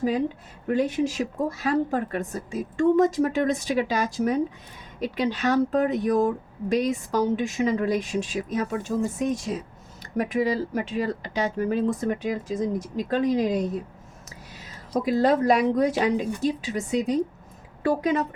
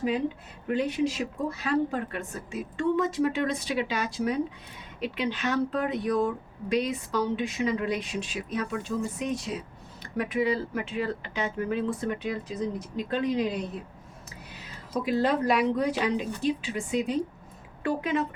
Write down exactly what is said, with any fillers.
Relationship को hamper कर सकते हैं। Too much materialistic attachment it can hamper your base foundation and relationship. यहाँ पर जो मैसेज है मटेरियल मटेरियल अटैचमेंट, मेरी मुझसे मटेरियल चीज़ें निकल ही नहीं रही हैं। Okay, love language and gift receiving, token of